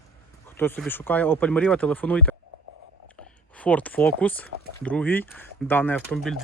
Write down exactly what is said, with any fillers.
Хто собі шукає Opel Meriva, телефонуйте. Ford Focus, другий. Даний автомобіль